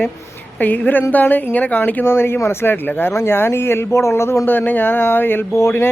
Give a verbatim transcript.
ഇവരെന്താണ് ഇങ്ങനെ കാണിക്കുന്നതെന്ന് എനിക്ക് മനസ്സിലായിട്ടില്ല. കാരണം ഞാൻ ഈ എൽബോർഡ് ഉള്ളത് കൊണ്ട് തന്നെ ഞാൻ ആ എൽബോർഡിനെ